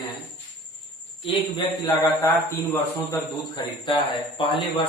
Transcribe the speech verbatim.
एक व्यक्ति लगातार तीन वर्षों तक दूध खरीदता है। पहले वर्ष